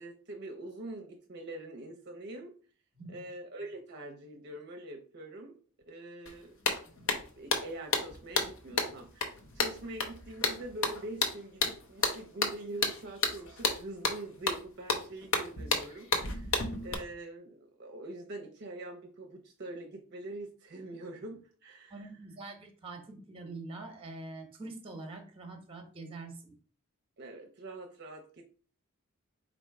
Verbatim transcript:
Eee, tabii uzun gitmelerin insanıyım. Eee, öyle tercih ediyorum, öyle yapıyorum. Eee, e eğer çalışmaya gitmiyorsam. Çalışmaya gittiğimizde böyle beş gün gidip, işte, günde yarım saat çalışıp hızlı hızlı yapıp her şeyi geri dönüyorum. Eee, o yüzden iki ayağım bir pabuçta öyle gitmeleri hiç sevmiyorum. Umarım güzel bir tatil planıyla, eee, turist olarak rahat rahat gezersin. Evet, rahat rahat git